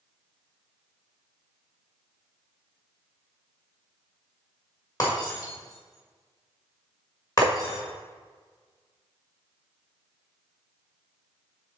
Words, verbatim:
(no speech)